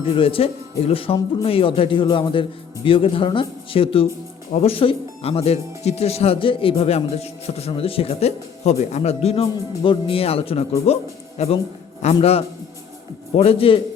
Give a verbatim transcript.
রয়েছে এগুলো সম্পূর্ণ এই অধ্যায়টি হলো আমাদের বিয়োগের ধারণা, সেহেতু অবশ্যই আমাদের চিত্রের সাহায্যে এইভাবে আমাদের ছোট সময় শেখাতে হবে। আমরা দুই নম্বর নিয়ে আলোচনা করব এবং আমরা পরে যে